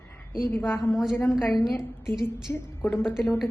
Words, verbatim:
ഈ വിവാഹമോചനം കഴിഞ്ഞ് തിരിച്ച് കുടുംബത്തിലോട്ട്